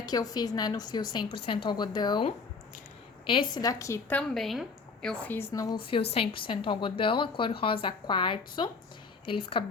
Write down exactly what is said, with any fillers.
que eu fiz, né, no fio cem por cento algodão. Esse daqui também eu fiz no fio cem por cento algodão, a cor rosa quartzo. Ele fica